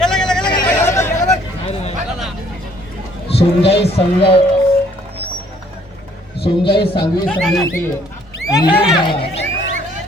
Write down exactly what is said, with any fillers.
सुंजाई संघ सुंजाई सांगवी समिती